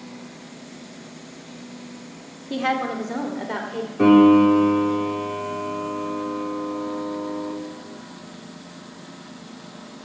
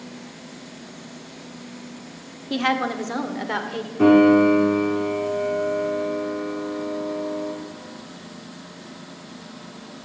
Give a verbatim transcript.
He had one of his own about page...